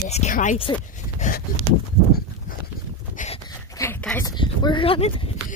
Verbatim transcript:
Jesus Christ. Okay, guys, we're running.